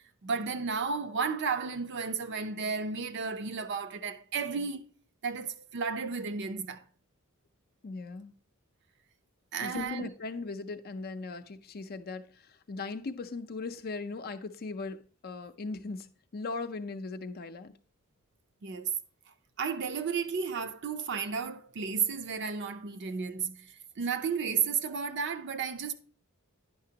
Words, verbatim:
But then now one travel influencer went there, made a reel about it, and every that it's flooded with Indians now. Yeah. Recently, my And friend visited, and then uh, she, she said that ninety percent tourists were, you know, I could see were uh, Indians. Lot of Indians visiting Thailand. yes, I deliberately have to find out places where I'll not meet Indians. Nothing racist about that, but I just